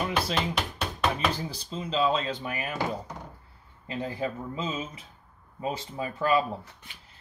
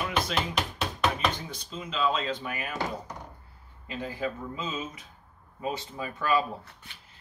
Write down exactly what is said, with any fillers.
Noticing I'm using the spoon dolly as my anvil, and I have removed most of my problem.